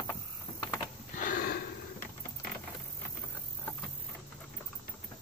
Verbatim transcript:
(no speech)